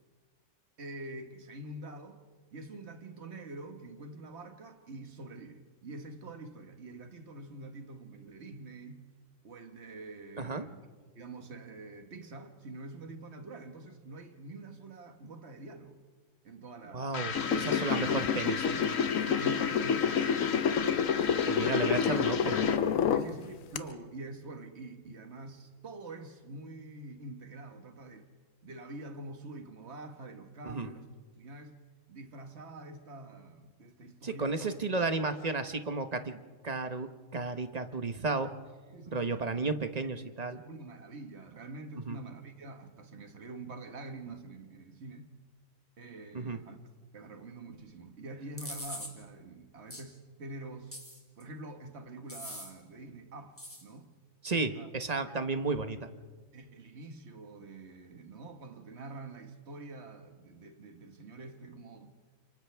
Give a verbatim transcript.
eh, que se ha inundado y es un gatito negro que encuentra una barca y sobrevive. Y esa es toda la historia. Y el gatito no es un gatito como el de Disney o el Ajá. de, digamos, eh, Pixar, sino es un gatito natural. Entonces no hay ni una sola gota de diálogo en toda la... Wow, esas son las mejores pelis. Pues mira, le voy a echar un ojo, ¿eh? Sí, sí, sí, flow. Y es, bueno, y, y además todo es muy integrado. Trata de, de la vida, cómo sube y cómo baja, de los cambios, las Ujú. oportunidades, disfrazada de esta, de esta Sí, historia. con ese estilo de animación así como cati- caru- caricaturizado, Sí, sí, rollo para niños pequeños y es tal. una maravilla, realmente es una Ujú, maravilla. Hasta se me salieron un par de lágrimas en el, en el cine. ujú. Eh, te la recomiendo muchísimo. Y, y es verdad, o sea, el- a veces géneros, por ejemplo, esta película de Disney, Up, ¿no? Sí, Ah, esa también muy bonita. e- el inicio de, ¿no? Cuando te narran la historia de- de- de- del señor este, como